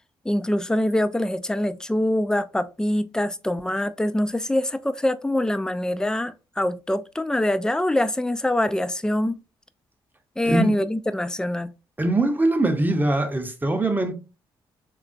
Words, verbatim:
Incluso les veo que les echan lechugas, papitas, tomates. No sé si esa co- sea como la manera autóctona de allá o le hacen esa variación eh, a En, nivel internacional. en muy buena medida, este, obviamente.